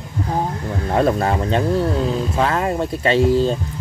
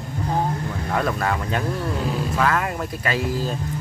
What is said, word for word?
À. Nhưng mà nở lòng nào mà nhấn phá mấy cái cây